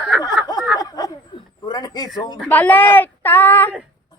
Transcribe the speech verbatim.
Kurang na isong. Balik ta.